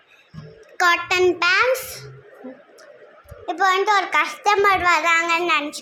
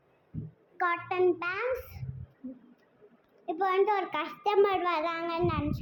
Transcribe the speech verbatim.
Cotton pants. இப்போ வந்துட்டு ஒரு கஸ்டமர் வராங்கன்னு நினச்சி